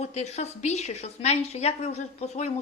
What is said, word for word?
Щось більше, щось менше, як ви вже по-своєму